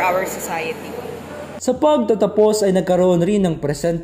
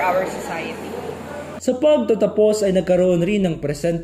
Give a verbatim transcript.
our society. Sa pagtatapos ay nagkaroon rin ng present